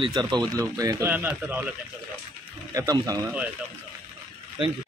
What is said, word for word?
विचारपाक वतलो आता मग सांग ना थँक्यू.